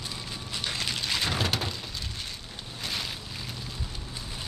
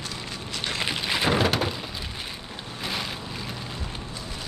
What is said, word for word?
(no speech)